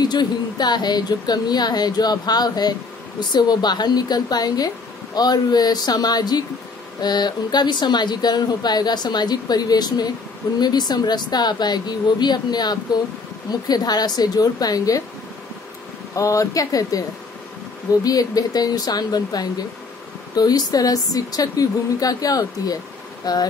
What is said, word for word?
जो हीनता है, जो कमियां है, जो अभाव है, उससे वो बाहर निकल पाएंगे और सामाजिक उनका भी समाजीकरण हो पाएगा। सामाजिक परिवेश में उनमें भी समरसता आ पाएगी, वो भी अपने आप को मुख्य धारा से जोड़ पाएंगे और क्या कहते हैं, वो भी एक बेहतर इंसान बन पाएंगे। तो इस तरह शिक्षक की भूमिका क्या होती है,